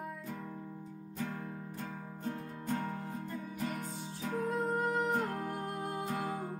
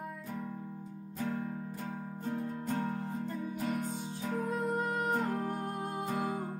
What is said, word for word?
And it's true.